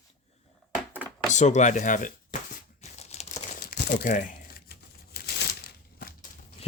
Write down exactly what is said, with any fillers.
So glad to have it. Okay.